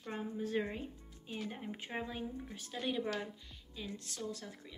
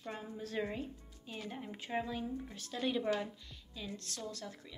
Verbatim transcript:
from Missouri, and I'm traveling or studied abroad in Seoul, South Korea.